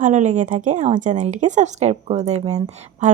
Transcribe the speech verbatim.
ভালো লেগে থাকে আমার চ্যানেলটিকে সাবস্ক্রাইব করে দেবেন। ভালো